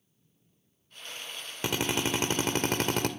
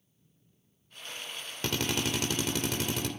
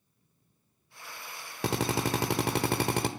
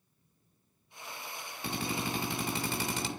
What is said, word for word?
(no speech)